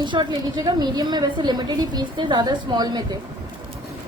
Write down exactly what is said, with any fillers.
Shot ले लीजिएगा। Medium में वैसे लिमिटेड ही पीस थे, ज्यादा स्मॉल में थे।